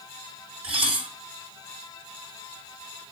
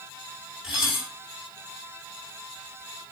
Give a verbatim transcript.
(no speech)